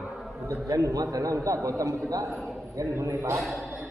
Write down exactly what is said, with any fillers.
जब जन्म हुआ था ना उनका, गौतम बुद्ध का जन्म होने के बाद